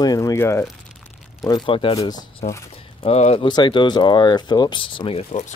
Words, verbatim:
And we got where the fuck that is. So uh, it looks like those are Phillips. So let me get Phillips.